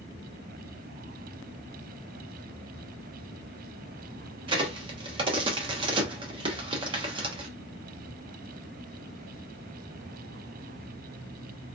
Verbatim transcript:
(no speech)